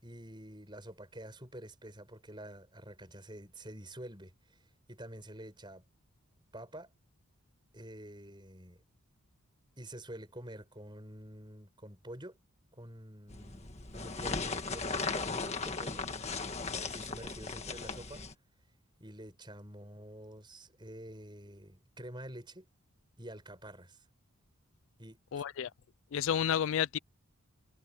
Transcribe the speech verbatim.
y la sopa queda súper espesa porque la arracacha se, se disuelve. Y también se le echa papa eh, y se suele comer con, con pollo, con, con pollo, así sumergidos entre la sopa. Y le echamos eh, crema de leche y alcaparras. Y Oye, y eso es una comida típica.